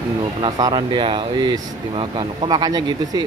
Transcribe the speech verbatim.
Penasaran dia, wis dimakan. Kok makannya gitu sih?